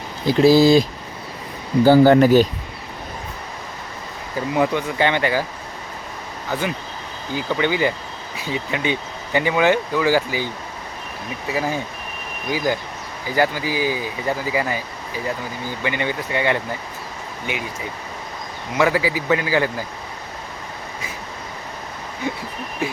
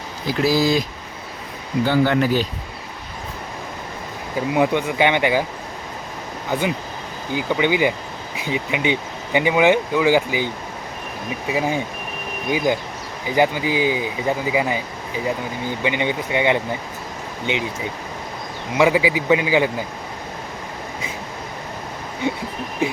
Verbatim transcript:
इकडे गंगा नदी आहे. तर महत्त्वाचं काय माहिती आहे का, अजून ही कपडे बी द्या, ही थंडी थंडीमुळे एवढं घातले निघतं का नाही बघितलं. ह्याच्या आतमध्ये ह्याच्या आतमध्ये काय नाही, ह्याच्या आतमध्ये मी बनीन वगैरे तसं काय घालत नाही, लेडीज टाईप. मर्द कधी बनीन घालत नाही.